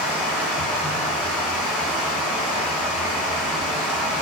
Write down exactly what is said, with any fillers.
(no speech)